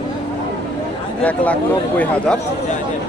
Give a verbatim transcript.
এক লাখ নব্বই হাজার।